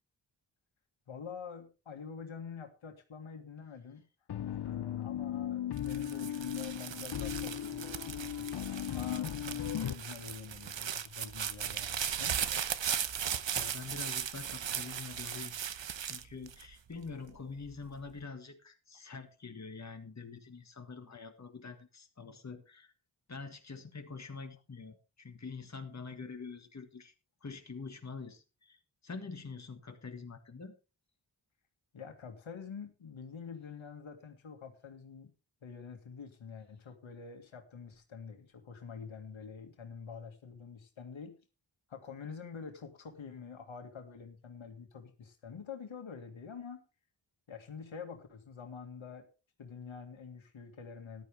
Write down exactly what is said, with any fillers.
Valla Ali Babacan'ın yaptığı açıklamayı dinlemedim. Ee, ama benim görüşümde ben biraz daha korkutucu. Daha orijinal oynanıyor. Benzer yapmışlar. Ben birazcık daha kapitalizme dönüyorum. Çünkü bilmiyorum, komünizm bana birazcık sert geliyor. Yani devletin insanların hayatını bu denli kısıtlaması ben açıkçası pek hoşuma gitmiyor. Çünkü insan bana göre bir özgürdür. Kuş gibi uçmalıyız. Sen ne düşünüyorsun kapitalizm hakkında? Ya kapitalizm bildiğin gibi dünyanın zaten çoğu kapitalizmle yönetildiği için yani çok böyle şey yaptığım bir sistem değil. Çok hoşuma giden böyle kendimi bağdaştırdığım bir sistem değil. Ha komünizm böyle çok çok iyi mi, harika böyle mükemmel bir ütopik bir sistem mi? Tabii ki o da öyle değil ama ya şimdi şeye bakıyorsun zamanında işte dünyanın en güçlü ülkelerine